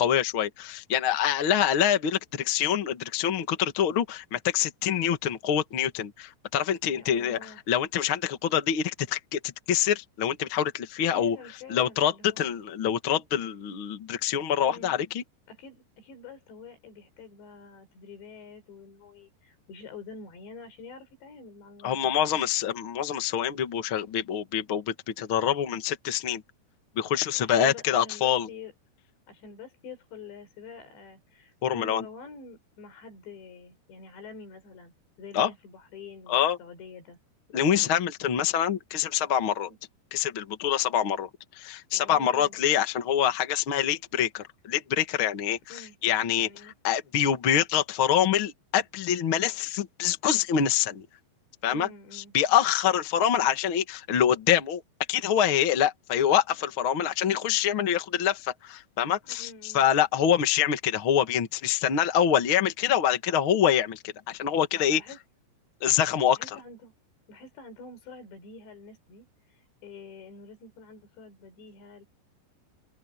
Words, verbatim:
قويه شويه. يعني قال لها قال لها بيقول لك الدركسيون الدركسيون من كتر تقله محتاج ستين نيوتن قوه نيوتن. تعرف انت انت اه. لو انت مش عندك القدره دي ايدك تتك- تتكسر لو انت بتحاول تلفيها، او ايوه لو فاهم فاهم. اتردت ال- لو اترد الدركسيون مره واحده اكيد عليكي. اكيد اكيد بقى السواق بيحتاج بقى تدريبات وان هو ي- ويشيل اوزان معينة عشان يعرف يتعامل مع هم الموضوع. معظم الس... معظم السواقين بيبقوا شغ... بيبقوا بيبقوا بيت- بيتدربوا من ست سنين، بيخشوا عشان سباقات بقى كده عشان بس اطفال. ي... عشان بس يدخل سباق آه، فورمولا واحد. فورمولا واحد مع حد يعني عالمي مثلا زي اللي اه. كان في البحرين اه. والسعودية ده. لويس هامilton مثلا كسب سبع مرات، كسب البطولة سبع مرات. سبع واو. مرات ليه؟ عشان هو حاجة اسمها ليت بريكر. ليت بريكر يعني ايه؟ مم. يعني يعني بي- بيضغط فرامل قبل الملف بجزء من الثانية، فاهمة؟ مم. بيأخر الفرامل علشان ايه؟ اللي قدامه اكيد هو هيقلق فيوقف الفرامل عشان يخش يعمل ياخد اللفة، فاهمة؟ مم. فلا هو مش يعمل كده، هو بينت- بيستناه الاول يعمل كده وبعد كده هو يعمل كده عشان هو كده ايه؟ بحس زخمه بحس اكتر. عندهم بحس عندهم سرعة بديهة الناس دي. إيه انه لازم يكون عنده سرعة بديهة.